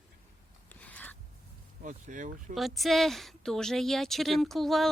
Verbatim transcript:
Оце, оце теж я черенкувала.